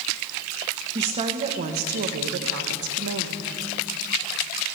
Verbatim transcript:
He started at once to obey the prophet's commandment.